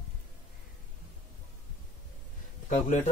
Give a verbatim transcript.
calculator